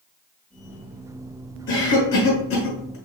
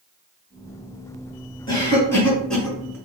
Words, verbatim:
(no speech)